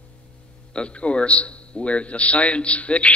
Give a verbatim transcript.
Of course, we're the science fiction